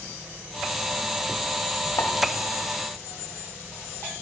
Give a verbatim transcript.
(no speech)